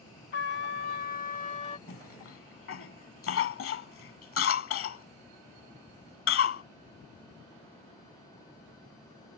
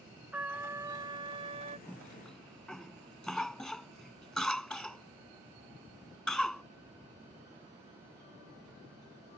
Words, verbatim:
(no speech)